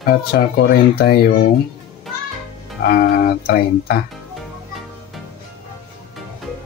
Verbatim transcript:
at sa forty yung uh, thirty.